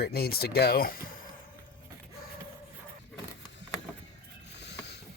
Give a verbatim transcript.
it needs to go.